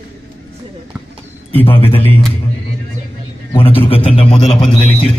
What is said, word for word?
ಈ ಭಾಗದಲ್ಲಿ ವನದುರ್ಗ ತಂಡ ಮೊದಲ ಪಂದ್ಯದಲ್ಲಿ